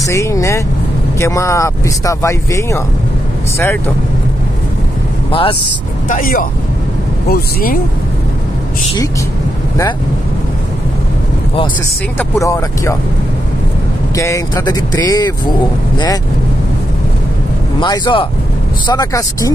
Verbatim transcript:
cem, né? Que é uma pista vai e vem, ó, certo? Mas tá aí, ó, golzinho, chique, né? Ó, sessenta por hora aqui, ó, que é entrada de trevo, né? Mas, ó, só na casquinha